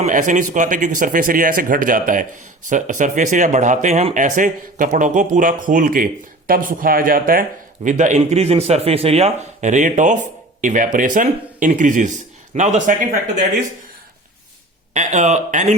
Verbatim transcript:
हम ऐसे नहीं सुखाते क्योंकि सरफेस एरिया ऐसे घट जाता है, सरफेस एरिया बढ़ाते हैं हम ऐसे कपड़ों को पूरा खोल के, तब सुखाया जाता है। With the increase in surface area rate of evaporation increases. Now the second factor that is an